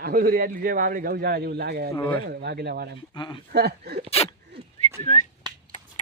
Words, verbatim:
આખું એટલી જેમ આપણે ગૌશાળા જેવું લાગે વાઘેલા વાળા